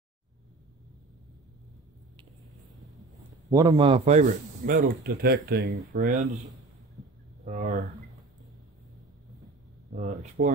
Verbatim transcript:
One of my favorite metal detecting friends are uh, exploring